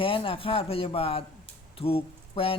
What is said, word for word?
แค้นอาฆาตพยาบาทถูกแฟน